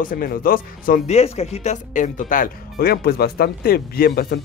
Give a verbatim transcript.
doce menos dos, son diez cajitas en total. Oigan, pues bastante bien, bastante